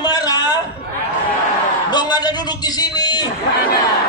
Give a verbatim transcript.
Marah? Dong ada duduk di sini.